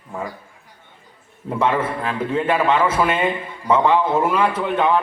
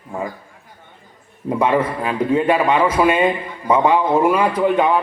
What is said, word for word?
বারো দুই হাজার বারো সনে বাবা অরুণাচল যাওয়ার